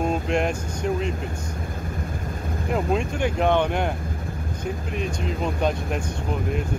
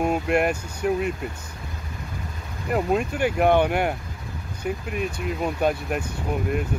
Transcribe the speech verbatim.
o B S Seu Whippets. É muito legal, né? Sempre tive vontade de dar esses rolês